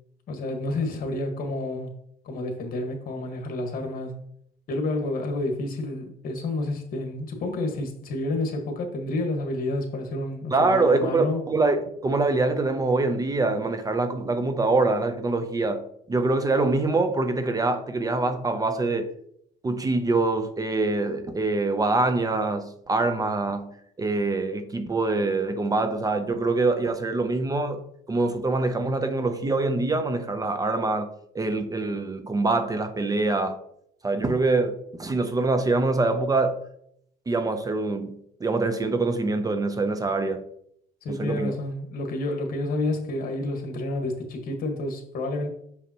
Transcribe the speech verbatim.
O sea, no sé si sabría cómo, cómo defenderme, cómo manejar las armas. Yo lo veo algo, algo difícil eso. No sé si ten- supongo que si, si viviera en esa época tendría las habilidades para ser un, un Claro, soldado es como la, como humano. la, como la habilidad que tenemos hoy en día, de manejar la, com- la computadora, la tecnología. Yo creo que sería lo mismo porque te creas, te creas a bas- a base de cuchillos, eh, eh, guadañas, armas, eh, equipo de, de combate. O sea, yo creo que iba a ser lo mismo como nosotros manejamos la tecnología hoy en día, manejar las armas, el, el combate, las peleas. O sea, yo creo que si nosotros naciéramos en esa época, íbamos a hacer un, íbamos a tener cierto conocimiento en esa, en esa área. No Sí, sé qué tienes opinas. razón. Lo que yo, lo que yo sabía es que ahí los entrenan desde chiquito, entonces probablemente